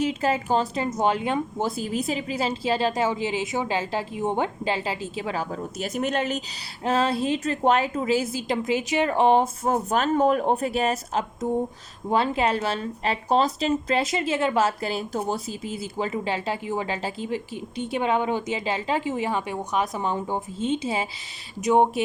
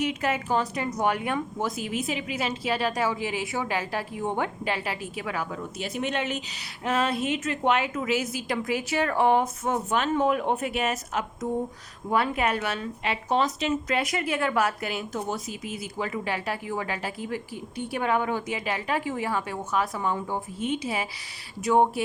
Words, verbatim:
Heat का at constant volume वो सी we से रिप्रेजेंट किया जाता है और ये ratio delta Q over delta T के बराबर होती है। Similarly heat required to raise the temperature of one mole of A gas up to one kelvin at constant pressure की अगर बात करें तो वो C P is equal to delta Q over delta T के बराबर होती है। डेल्टा क्यू यहाँ पे वो ख़ास अमाउंट ऑफ हीट है जो कि